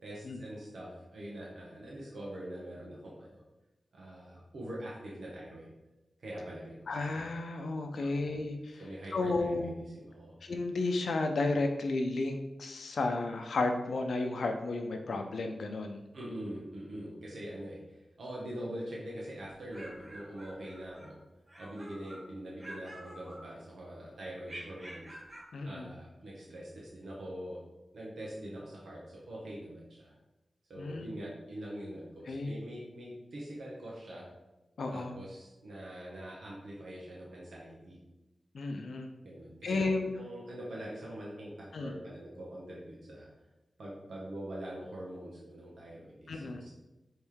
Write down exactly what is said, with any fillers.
tests and stuff, ayun na, na na-discover na meron akong ano, ah, overactive na thyroid. Kaya pala gano'n. Ah, Oo. okey. So, may So, hyperthyroidism ako. hindi siya directly link sa heart mo na yung heart mo yung may problem, gano'n? Mm, mm. Kasi ano, eh, ako dinouble check din kasi after nung nung umokey na ako, na binigyan na yung nabigyan na ako ng gamot para sa ka thyroid hormones, Mm. ah, nag-stress test din ako, nag-test din ako sa heart, so okey naman siya. So, Hmm. yun nga, yun lang yung nag-cause. May Okey. may may physical cause siya, Oo. tapos na na-amplify siya nung anxiety. Mm. Gano'n. Isa Eh yung ano pala, isang malaking factor Hmm. pala nagko-contribute sa pag pagwawala nung hormones ko nung thyroid is yung Mm.